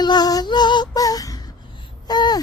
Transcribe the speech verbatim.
la la